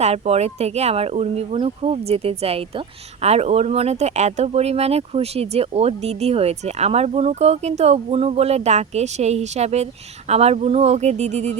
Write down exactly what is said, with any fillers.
তারপরের থেকে আমার উর্মি বুনু খুব যেতে চাইতো। আর ওর মনে তো এত পরিমাণে খুশি যে ও দিদি হয়েছে। আমার বুনুকেও কিন্তু ও বুনু বলে ডাকে, সেই হিসাবে আমার বুনু ওকে দিদি দিদি